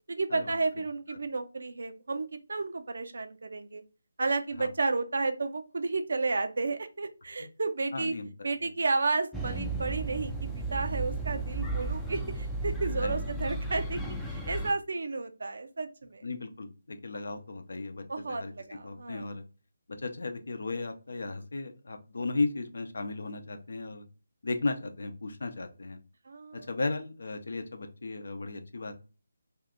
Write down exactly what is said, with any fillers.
क्योंकि अरे पता है बाप रे! फिर उनकी भी नौकरी है, हम कितना उनको परेशान करेंगे। हालाँकि हाँ। बच्चा रोता है तो वो खुद ही चले आते हैं। हाँ, बेटी नहीं हो सकता बेटी है। की आवाज़ पड़ी पड़ी नहीं कि पिता है उसका दिल बोलूँ कि ज़ोरों से धड़काने की ऐसा सीन होता है सच में। नहीं, बिल्कुल। देखिए, लगाव तो होता ही है बच्चे से बहुत हर किसी को लगाव, अपने हाँ। और बच्चा चाहे देखिए रोए आपका या हँसे, आप दोनों ही चीज़ में शामिल होना चाहते हैं और देखना चाहते हैं, पूछना चाहते हैं। अच्छा हाँ। बहरहाल अ, चलिए अच्छा बच्ची अ, बड़ी अच्छी बात है।